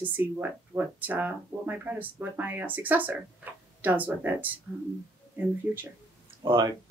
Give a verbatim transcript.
to see what what uh, what my predecessor, what my uh, successor does with it um, in the future. Well, I